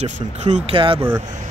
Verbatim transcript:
different crew cab or